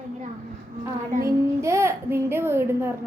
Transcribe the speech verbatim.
നിന്റെ നിന്റെ വീട് എന്ന് പറഞ്ഞാൽ